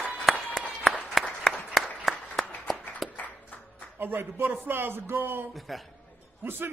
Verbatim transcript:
All right, the butterflies are gone. We're sitting